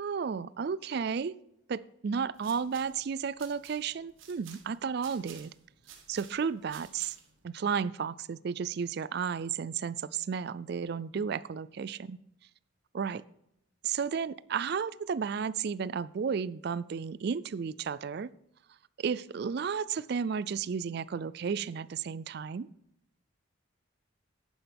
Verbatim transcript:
Oh, okay. But not all bats use echolocation? Hmm, I thought all did. So fruit bats and flying foxes, they just use their eyes and sense of smell. They don't do echolocation. Right. So then how do the bats even avoid bumping into each other if lots of them are just using echolocation at the same time?